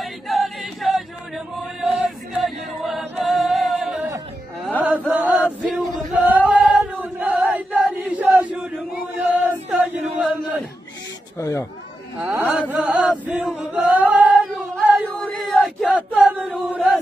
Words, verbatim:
ايوه عفاف في وبال وعيوني كتب الورث